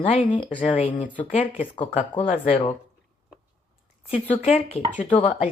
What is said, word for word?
оригінальні желейні цукерки з Кока-Кола Zero. Ці цукерки – чудова альтернатива